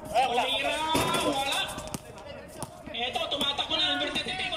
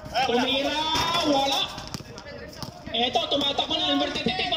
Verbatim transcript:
Tumira, wala. Ito, tumatakbo na yung Bertete.